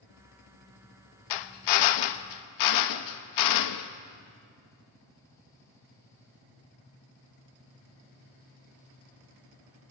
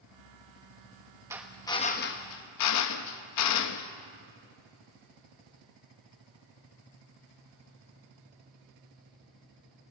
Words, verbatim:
(no speech)